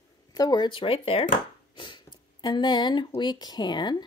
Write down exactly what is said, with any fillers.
the words right there. And then we can